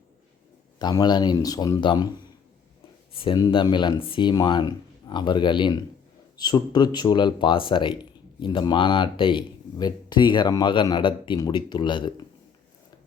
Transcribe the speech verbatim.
தமிழனின் சொந்தம் செந்தமிழன் சீமான் அவர்களின் சுற்றுச்சூழல் பாசறை இந்த மாநாட்டை வெற்றிகரமாக நடத்தி முடித்துள்ளது.